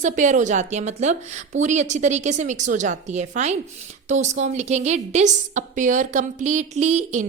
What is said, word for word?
Disappear हो जाती है, मतलब पूरी अच्छी तरीके से मिक्स हो जाती है। फाइन, तो उसको हम लिखेंगे डिसअपेयर कंप्लीटली इन